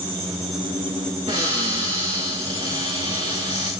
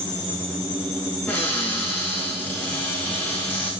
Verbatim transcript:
(no speech)